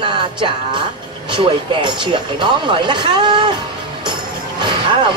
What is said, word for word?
นาจ๋าช่วยแก้เชือกให้น้องหน่อยนะคะ